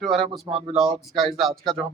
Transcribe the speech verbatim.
To R M Usman vlogs guys. आज का जो